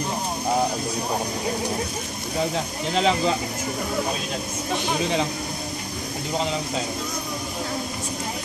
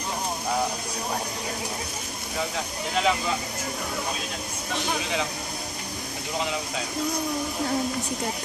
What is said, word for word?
Ah, ang gawin ko. Ikaw na. Yan na lang, Gwa. Okay na dyan. Gawin na lang. Anduro ka na lang tayo. Sige.